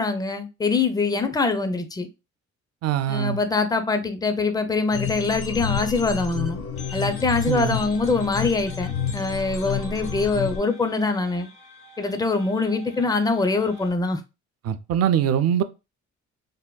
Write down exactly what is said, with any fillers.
றாங்க தெரியுது. எனக்கும் அழுக வந்துருச்சு. ஆ, அ ஆ. அப்ப தாத்தா, பாட்டிகிட்ட, பெரியப்பா, பெரியம்மாகிட்ட எல்லார்கிட்டயும் ஆசீர்வாதம் வாங்கணும். எல்லார்கிட்டயும் ஆசீர்வாதம் வாங்கும்போது ஒரு மாரி ஆயிட்டேன். அ இவ வந்து இப்படியே ஒரு பொண்ணு தான் நானு. கிட்டத்தட்ட ஒரு மூணு வீட்டுக்கு நான் தான் ஒரே ஒரு பொண்ணு தான். அப்பன்னா நீங்க ரொம்ப